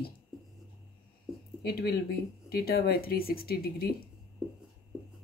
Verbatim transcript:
it will be theta by three hundred sixty degree.